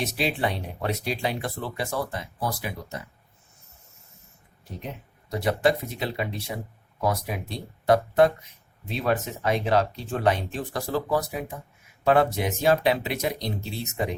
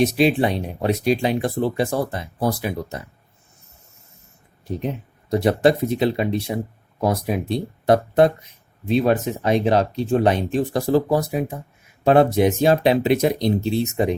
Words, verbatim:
Straight line है और straight line का स्लोप कैसा होता है, कांस्टेंट होता है, ठीक है। तो जब तक फिजिकल कंडीशन कांस्टेंट थी तब तक v वर्सेस i ग्राफ की जो लाइन थी उसका स्लोप कांस्टेंट था, पर अब जैसे ही आप टेम्परेचर इंक्रीज करेंगे